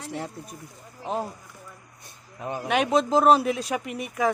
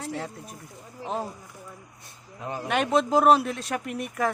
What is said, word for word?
Ni Ate Juby. Oh. Naibod boron, dili siya pinikas.